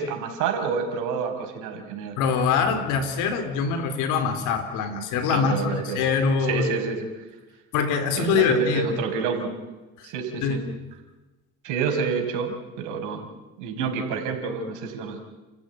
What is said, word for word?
amasar o he probado a cocinar en general? Probar de hacer, yo me refiero a amasar, plan, hacer la Ah, masa de ok, ok. Sí, cero, sí, sí, sí. porque eso es lo Eso es, es divertido. otro quilombo. Sí, sí, sí. Sí. Fideos he hecho, pero no. Y ñoquis, por ejemplo, no sé si conoces.